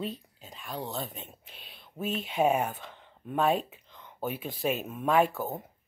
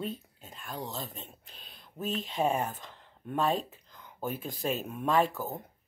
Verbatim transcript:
sweet and how loving. We have Mike, or you can say Michael,